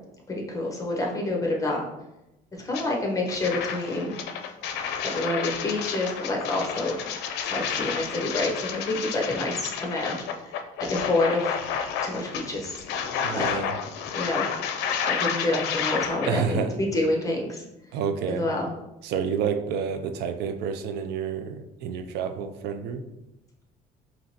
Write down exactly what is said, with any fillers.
Pretty cool. So we'll definitely do a bit of that. It's kind of like a mixture between like around the beaches, but let's also start seeing the city breaks. So I think we do like a nice amount, like a board of too much beaches. Like, you know, I couldn't do anything all the time. Like, I need to be doing things as Okay. well. So are you like the the type A person in your in your travel friend group?